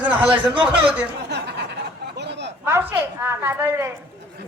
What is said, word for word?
हालायचं मोकळं होते मावशे काय बरं